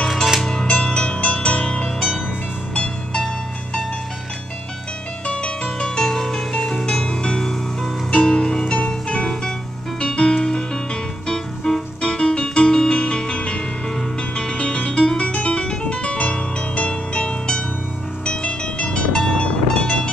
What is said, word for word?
(no speech)